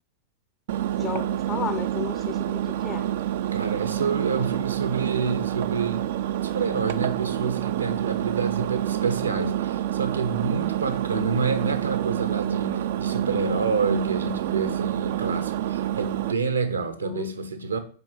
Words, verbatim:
Já ouvi falar, mas eu não sei sobre o que que é. Cara, é, sobre, é um filme sobre, sobre super-heróis, né? Pessoas que têm habilidades muito especiais. Só que é muito bacana, não é, não é aquela coisa lá de, de super-herói que a gente vê assim, clássico. É bem legal também, se você tiver